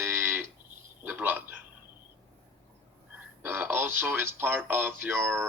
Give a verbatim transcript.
the, the blood. Uh, also, it's part of your